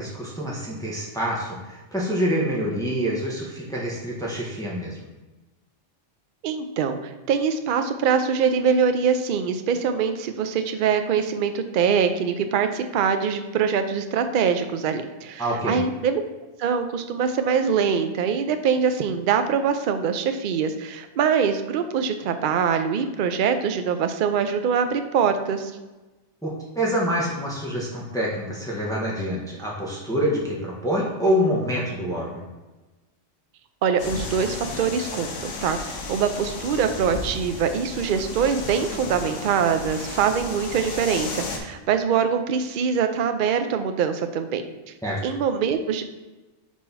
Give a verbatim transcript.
Costuma sim ter espaço para sugerir melhorias ou isso fica restrito à chefia mesmo? Então, tem espaço para sugerir melhoria sim, especialmente se você tiver conhecimento técnico e participar de projetos estratégicos ali. Ah, ok. A implementação costuma ser mais lenta e depende assim da aprovação das chefias, mas grupos de trabalho e projetos de inovação ajudam a abrir portas. O que pesa mais para uma sugestão técnica ser levada adiante? A postura de quem propõe ou o momento do órgão? Olha, os dois fatores contam, tá? Uma postura proativa e sugestões bem fundamentadas fazem muita diferença, mas o órgão precisa estar aberto à mudança também. Em Certo. momentos